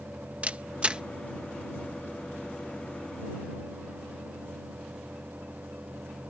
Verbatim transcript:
(no speech)